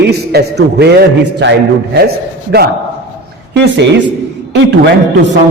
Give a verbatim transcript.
as to where his childhood has gone. He says, it went to some